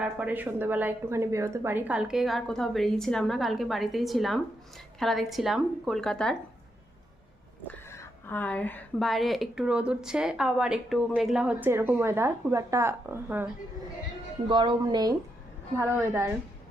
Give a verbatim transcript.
তারপরে সন্ধ্যেবেলা একটুখানি বেরোতে পারি। কালকে আর কোথাও বেরিয়েছিলাম না, কালকে বাড়িতেই ছিলাম, খেলা দেখছিলাম কলকাতার। আর বাইরে একটু রোদ উঠছে, আবার একটু মেঘলা হচ্ছে, এরকম ওয়েদার। খুব একটা গরম নেই, ভালো ওয়েদার।